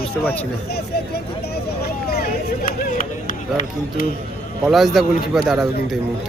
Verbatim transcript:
বুঝতে পারছি না কিন্তু পলাশ দা গোলকিপার দাঁড়াবে কিন্তু এই মুহূর্তে।